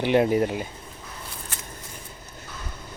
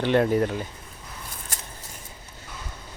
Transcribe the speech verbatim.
ಇದರಲ್ಲಿ